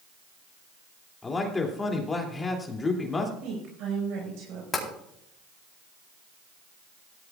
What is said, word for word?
I like their funny black hats and droopy mustaches. Speak, I am ready to open.